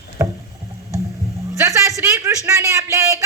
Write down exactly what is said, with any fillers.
जसा श्रीकृष्णाने आपल्या एका